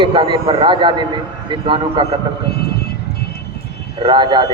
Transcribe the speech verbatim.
कहने पर राजा ने विद्वानों का कत्ल कर दिया। राजा